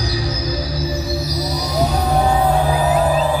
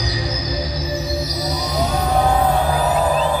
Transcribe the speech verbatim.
(no speech)